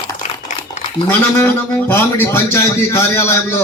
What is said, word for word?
మనము పామిడి పంచాయతీ కార్యాలయంలో